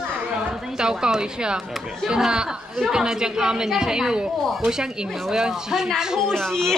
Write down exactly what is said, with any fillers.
祷告一下，跟他跟他讲阿门一下，因为我我想赢了，我要很难呼吸。